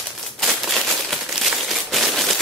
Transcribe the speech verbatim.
(no speech)